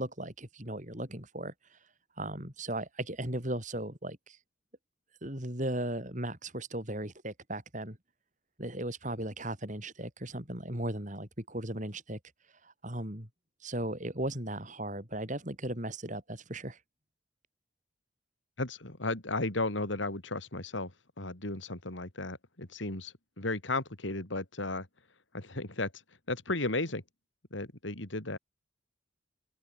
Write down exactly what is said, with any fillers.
look like if you know what you're looking for. Um, so I I and it was also, like, the Macs were still very thick back then. It it was probably, like, half an inch thick or something, like, more than that, like, three quarters of an inch thick. Um, so it wasn't that hard, but I definitely could have messed it up, that's for sure. That's I I don't know that I would trust myself, uh, doing something like that. It seems very complicated, but, uh, I think that's that's pretty amazing that that you did that.